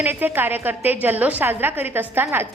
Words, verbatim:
सेनेचे कार्यकर्ते जल्लोष साजरा करीत असताना